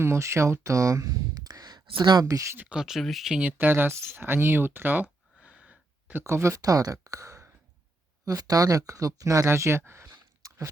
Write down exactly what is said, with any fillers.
musiał to zrobić, tylko oczywiście nie teraz ani jutro, tylko we wtorek. We wtorek lub na razie we